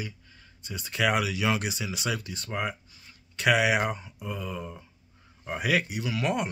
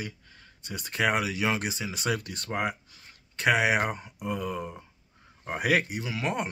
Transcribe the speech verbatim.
since the cow the youngest in the safety spot. Cal, uh, or heck, even Marlon.